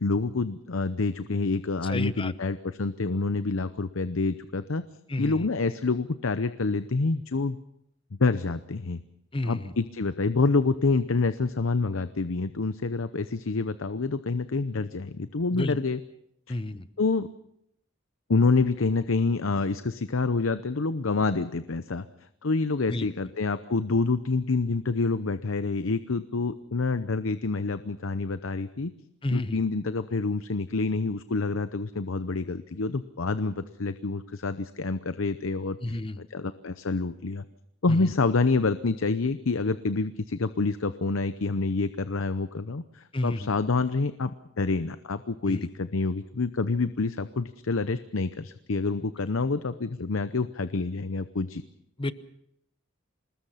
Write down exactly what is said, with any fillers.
लोगों को अ, दे चुके हैं। एक सही आर्मी के बात। रिटायर्ड पर्सन थे, उन्होंने भी लाखों रुपए दे चुका था। हुँ, ये लोग हुँ। ना ऐसे लोगों को टारगेट कर लेते हैं जो डर जाते हैं। हुँ, हुँ, आप हुँ। एक चीज़ बताइए, बहुत लोग होते हैं इंटरनेशनल सामान मँगाते भी हैं, तो उनसे अगर आप ऐसी चीज़ें बताओगे तो कहीं न कहीं डर जाएँगे, तो वो भी डर बिल्कुल। गए। हुँ, हुँ, हुँ। तो उन्होंने भी कहीं न कहीं अ, इसका शिकार हो जाते हैं, तो लोग गँवा देते हैं पैसा। तो ये लोग ऐसे ही बिल्कुल। करते हैं, आपको दो दो तीन तीन दिन तक ये लोग बैठाए रहे। एक तो इतना डर गई थी महिला, अपनी कहानी बता रही थी, हुँ, कि वो हुँ, हुँ। तीन दिन तक अपने रूम से निकले ही नहीं, उसको लग रहा था कि उसने बहुत बड़ी गलती की। वो तो बाद में पता चला कि वो उसके साथ स्कैम कर रहे थे और हुँ, हुँ, हुँ। ज़्यादा पैसा लूट लिया। तो हुँ, हमें हुँ। सावधानी ये बरतनी चाहिए कि अगर कभी भी किसी का पुलिस का फ़ोन आए कि हमने ये कर रहा है, वो कर रहा हूँ, हुँ, तो आप हुँ, हुँ। सावधान रहें, आप डरें ना, आपको कोई हुँ। दिक्कत नहीं होगी क्योंकि कभी भी पुलिस आपको डिजिटल अरेस्ट नहीं कर सकती। अगर उनको करना होगा तो आपके घर में आके उठा के ले जाएँगे आपको। जी। बिल